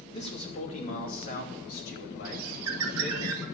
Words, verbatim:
This was forty miles south of Stewart Lake, fed